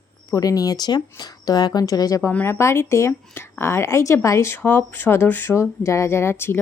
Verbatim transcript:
পড়ে নিয়েছে। তো এখন চলে যাবো আমরা বাড়িতে। আর এই যে বাড়ির সব সদস্য যারা যারা ছিল